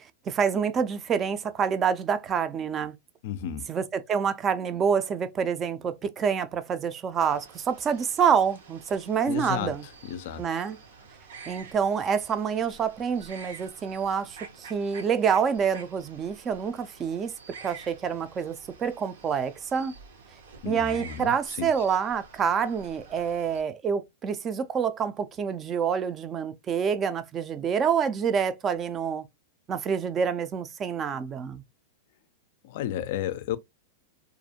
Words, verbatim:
Que faz muita diferença a qualidade da carne, né. Uhum. Se você tem uma carne boa, você vê, por exemplo, picanha para fazer churrasco, só precisa de sal, não precisa de mais nada, Exato, exato. né. Então essa manha eu já aprendi, mas assim, eu acho que legal a ideia do rosbife, eu nunca fiz, porque eu achei que era uma coisa super complexa. E aí Hum, pra sim. selar a carne, eh, eu preciso colocar um pouquinho de óleo ou de manteiga na frigideira ou é direto ali no na frigideira mesmo sem nada? Olha, eh, eu